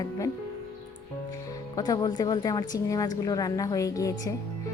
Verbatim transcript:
থাকবেন। কথা বলতে বলতে আমার চিংড়ি মাছগুলো রান্না হয়ে গিয়েছে।